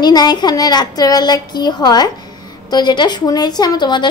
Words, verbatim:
জানি না এখানে রাত্রেবেলা কি হয়, তো যেটা শুনেছি আমি তোমাদের